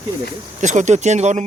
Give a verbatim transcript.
त्यसको त्यो चेन्ज गर्नु